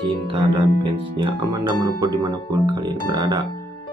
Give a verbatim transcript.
cinta dan fansnya Amanda Manopo dimanapun kalian berada.